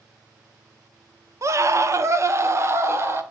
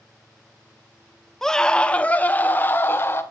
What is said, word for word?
(no speech)